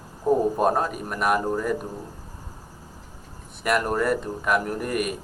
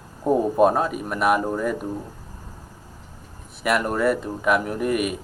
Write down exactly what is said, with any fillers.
ဟိုပေါ့နော်ဒီမနာလိုတဲ့သူရန်လိုတဲ့သူဒါမျိုးလေး